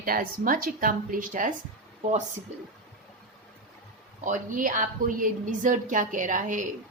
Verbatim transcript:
as much accomplished as possible. और ये आपको ये लिजर्ड क्या कह रहा है,